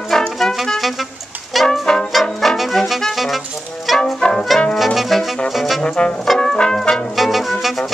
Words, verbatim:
(no speech)